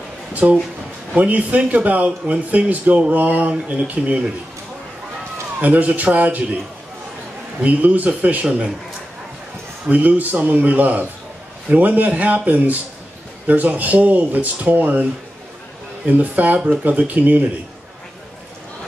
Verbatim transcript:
So when you think about when things go wrong in a community, and there's a tragedy, we lose a fisherman, we lose someone we love. And when that happens, there's a hole that's torn in the fabric of the community.